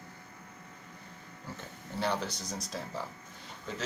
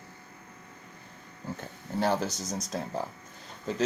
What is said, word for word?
Okay, and now this is in standby. But this